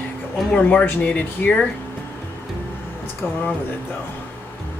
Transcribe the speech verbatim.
Got one more marginated here. What's going on with it though?